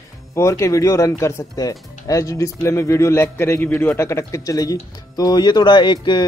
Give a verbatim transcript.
Four के video run कर सकते हैं। एच डी डिस्प्ले में वीडियो लैग करेगी, वीडियो अटक अटक के चलेगी, तो ये थोड़ा एक